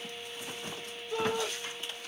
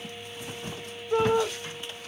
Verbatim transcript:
(no speech)